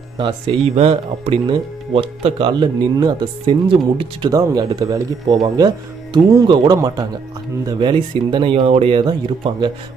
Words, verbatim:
நான் செய்வேன் அப்படின்னு ஒத்த காலில் நின்று அதை செஞ்சு முடிச்சுட்டு தான் அவங்க அடுத்த வேலைக்கு போவாங்க. தூங்க கூட மாட்டாங்க, அந்த வேலை சிந்தனையோடைய தான் இருப்பாங்க.